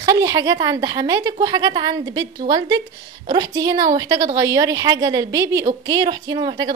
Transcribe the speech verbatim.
خلي حاجات عند حماتك وحاجات عند بيت والدك. رحتي هنا ومحتاجه تغيري حاجه للبيبي اوكي، رحتي هنا ومحتاجه